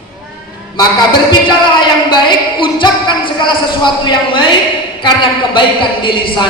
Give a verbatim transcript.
Maka berbicara yang baik, ucapkan segala sesuatu yang baik, karena kebaikan di lisan